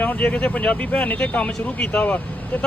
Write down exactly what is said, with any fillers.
ਹੁਣ ਜੇ ਕਿਸੇ ਪੰਜਾਬੀ ਭੈਣ ਨੇ ਤੇ ਕੰਮ ਸ਼ੁਰੂ ਕੀਤਾ ਵਾ ਤੇ